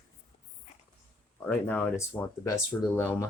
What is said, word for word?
Right now, I just want the best for little Elma.